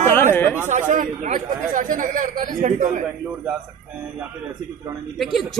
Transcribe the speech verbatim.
शासन राष्ट्रपति शासन अगले अड़तालीस घंटों में बेंगलोर जा सकते हैं या फिर ऐसी कुछ रणनीति। देखिए